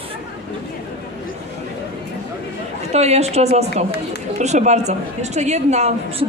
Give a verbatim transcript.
Kto jeszcze został? Proszę bardzo. Jeszcze jedna